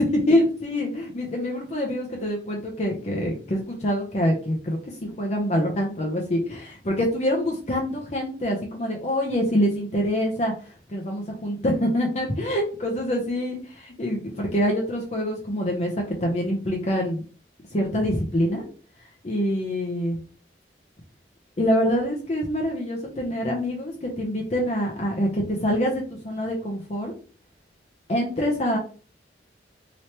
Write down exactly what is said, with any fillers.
Sí, sí, mi, mi grupo de amigos que te cuento que, que, que he escuchado que, que creo que sí juegan Valorant o algo así, porque estuvieron buscando gente así como de, oye, si les interesa, que nos vamos a juntar, cosas así, y, porque hay otros juegos como de mesa que también implican cierta disciplina y, y la verdad es que es maravilloso tener amigos que te inviten a, a, a que te salgas de tu zona de confort, entres a